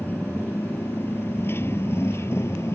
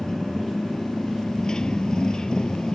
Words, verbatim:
(no speech)